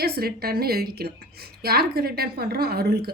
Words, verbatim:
S ரிட்டர்ன்னு எழுதிக்கணும். யாருக்கு return பண்ணுறோம்? அருளுக்கு.